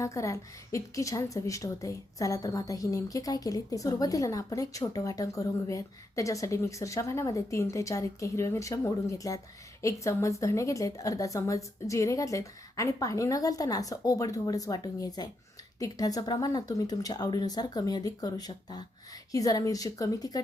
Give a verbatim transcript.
कराल इतकी छान चविष्ट होते। चला तर आता ही नेमकी काय केली ते सुरुवातीला ना आपण एक छोटं वाटण करून घेऊयात। त्याच्यासाठी मिक्सरच्या भांड्यामध्ये तीन ते चार इतके हिरव्या मिरच्या मोडून घेतल्यात, एक चम्मच धणे घेतलेत, अर्धा चम्मच जिरे घातलेत आणि पाणी न घालताना असं ओबडधोबडच वाटून घ्यायचं आहे। तिखटाचं प्रमाण ना तुम्ही तुमच्या आवडीनुसार कमी अधिक करू शकता। ही जरा मिरची कमी तिखट